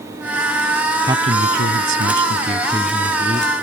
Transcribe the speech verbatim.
Captain Mitchell had smashed into the occasional blue